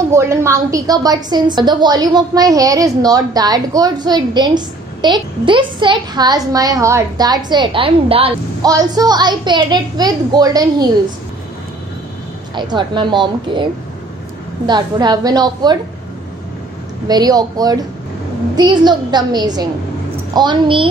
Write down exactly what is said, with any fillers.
golden Mang Tika, but since the volume of my hair is not that good, so it didn't stick. This set has my heart. That's it. I'm done. Also, I paired it with golden heels. I thought my mom came. That would have been awkward. Very awkward. These looked amazing on me.